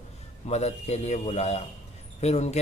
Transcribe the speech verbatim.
मदद के लिए बुलाया। फिर उनके